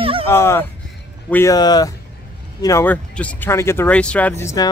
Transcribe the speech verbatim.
Uh, we, uh, you know, we're just trying to get the race strategies down.